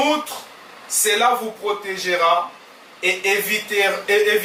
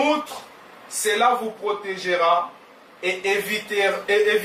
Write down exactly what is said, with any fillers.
Outre, cela vous protégera et évitera, et